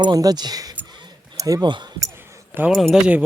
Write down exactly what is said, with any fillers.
வந்தாச்சு ஐயப்பா தவளை வந்தாச்சு ஐயப்பா.